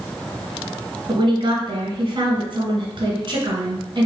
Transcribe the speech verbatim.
But when he got there, he found that someone had played a trick on him, and